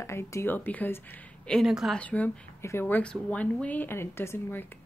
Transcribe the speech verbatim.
ideal, because in a classroom, if it works one way and it doesn't work